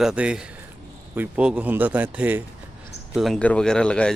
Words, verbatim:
ਅਤੇ ਕੋਈ ਭੋਗ ਹੁੰਦਾ ਤਾਂ ਇੱਥੇ ਲੰਗਰ ਵਗੈਰਾ ਲਗਾਇਆ